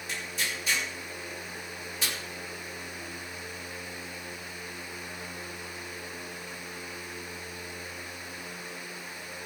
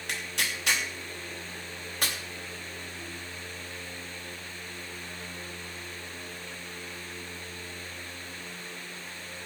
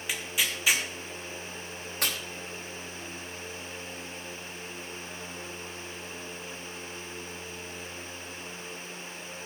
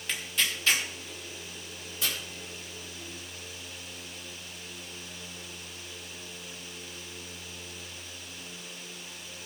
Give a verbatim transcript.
(no speech)